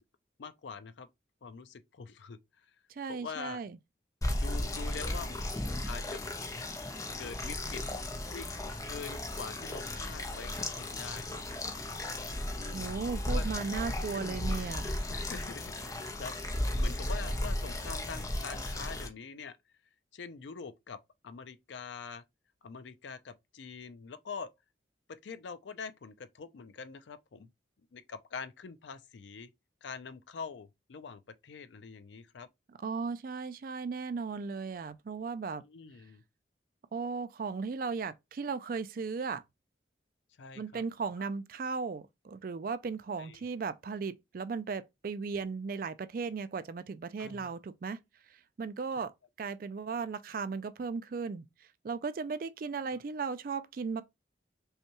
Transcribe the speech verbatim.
มากกว่านะครับ ความรู้สึก ผม ใเพราะว่า ช่ ๆ ดู ดูแล้วว่า อาจจะ เกิดวิกฤตที่เกินกว่าที่เราคาดไว้ก็เป็นได้ โอ้โฮ เพพูราะว่า ดมาน่ากลัวเลยเนี่ย ครับ เหมือนกับว่า ว่าสงครามทางการค้าเดี๋ยวนี้เนี่ย เช่น ยุโรปกับอเมริกา อเมริกากับจีน แล้วก็ประเทศเราก็ได้ผลกระทบเหมือนกันนะครับผม ใน กับการขึ้นภาษี การนำเข้าระหว่างประเทศ อะไรอย่างงี้ครับ อ๋อ ใช่ ๆ แน่นอนเลยอะ เพราะว่าแบอืบ ม โอ้ ของที่เราอยาก ที่เราเคยซื้ออะ ใช่มันเปครับ ็นของนำเข้า หรือว่าเป็นขใชองที่ ่แบบผลิต แล้วมันไป ไปเวียนในหลายประเทศไง กว่าจะมาถึงประเทศเรา อา ถูกไหม มันก็ใช่ครับ กลายเป็นว่า ราคามันก็เพิ่มขึ้น เราก็จะไม่ได้กินอะไรที่เราชอบกินมา